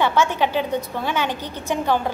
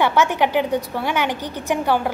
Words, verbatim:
Chapati cut எடுத்து வச்சுக்கோங்க. நான் இன்னைக்கு கிச்சன் கவுண்டர்